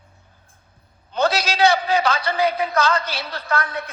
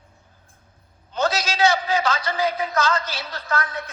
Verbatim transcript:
मोदी जी ने अपने भाषण में एक दिन कहा कि हिंदुस्तान ने